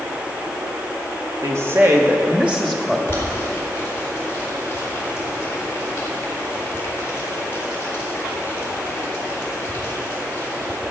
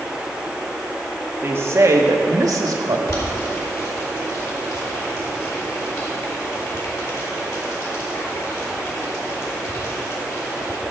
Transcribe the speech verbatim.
They say that Missus Clutter